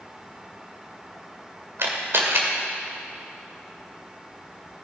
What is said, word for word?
(no speech)